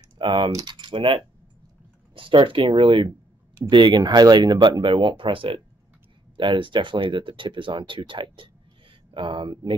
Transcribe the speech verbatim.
Um, when that starts getting really big and highlighting the button, but I won't press it, that is definitely that the tip is on too tight. Um, make